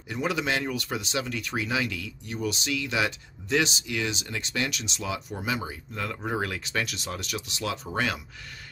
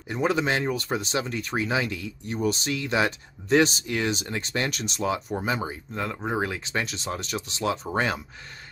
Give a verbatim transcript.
In one of the manuals for the seventy-three ninety, you will see that this is an expansion slot for memory. Not really expansion slot, it's just a slot for RAM.